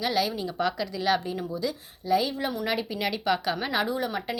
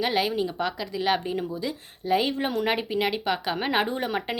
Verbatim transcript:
live நீங்கள் பார்க்குறது இல்லை அப்படின்னும் போது லைவில் முன்னாடி பின்னாடி பார்க்காம நடுவில் மட்டும்